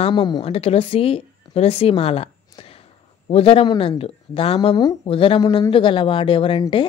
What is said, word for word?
దామము అంటే తులసి తులసి మాల. ఉదరమునందు దామము ఉదరమునందు గలవాడు ఎవరంటే